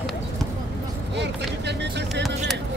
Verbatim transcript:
Forza, che ti hai messo insieme a me!